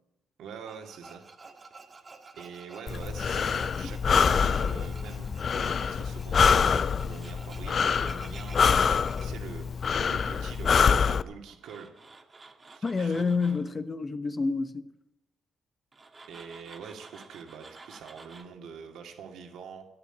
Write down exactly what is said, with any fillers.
Ouais, ouais, ouais, c'est ça. Et ouais, ouais, ouais, c'est ça. Chaque fois, heu, même très souvent, heu, mon meilleur favori, c'est le mien, heu, tu sais le le petit, le la boule qui colle. Ouais, ouais, ouais, ouais, je vois très bien, j'ai oublié son nom aussi. Et ouais, je trouve que, bah, du coup, ça rend le monde, heu, vachement vivant.